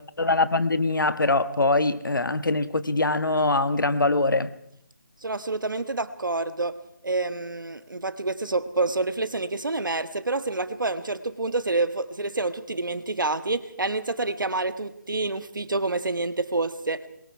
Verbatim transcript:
dalla pandemia, però poi eh, anche nel quotidiano ha un gran valore. Sono assolutamente d'accordo. Ehm, infatti queste so- sono riflessioni che sono emerse, però sembra che poi a un certo punto se le, fo- se le siano tutti dimenticati e hanno iniziato a richiamare tutti in ufficio come se niente fosse.